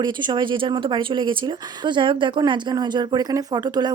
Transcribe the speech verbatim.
করিয়েছি, সবাই যে যার মতো বাড়ি চলে গেছিলো। তো যাই হোক দেখো নাচ গান হয়ে যাওয়ার পর এখানে ফটো তোলা